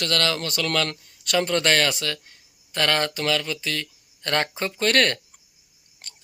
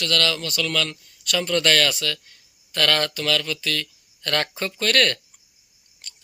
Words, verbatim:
যারা মুসলমান সম্প্রদায় আছে তারা তোমার প্রতি রাগ ক্ষোভ করে